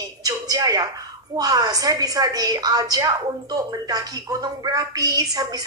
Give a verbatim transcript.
Jogja ya. Wah, saya bisa diajak untuk mendaki gunung berapi, saya bisa